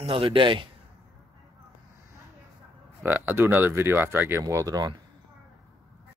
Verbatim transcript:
another day. But I'll do another video after I get them welded on.